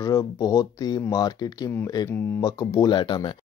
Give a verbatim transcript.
बहुत ही मार्केट की एक मकबूल आइटम है।